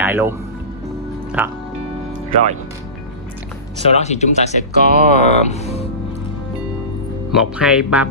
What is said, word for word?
lại luôn đó. Rồi sau đó thì chúng ta sẽ có một hai ba